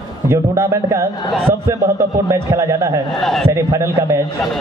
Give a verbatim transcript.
जो टूर्नामेंट का सबसे महत्वपूर्ण मैच खेला जाना है, सेमीफाइनल का मैच।